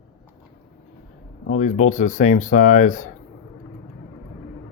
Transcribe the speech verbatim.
All these bolts are the same size.